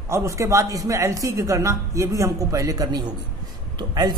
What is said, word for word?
और उसके बाद इसमें एलसी की गणना ये भी हमको पहले करनी होगी। तो एलसी